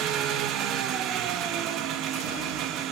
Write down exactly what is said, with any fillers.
(no speech)